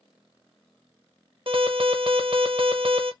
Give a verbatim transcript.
(no speech)